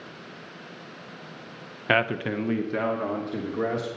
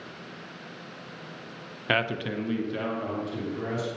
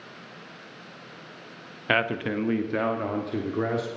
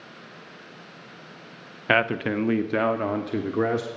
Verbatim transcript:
Atherton leads out onto the grass